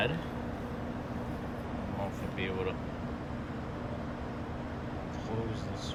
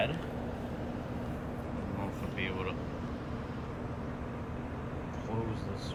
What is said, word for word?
I don't know if I'll be able to close this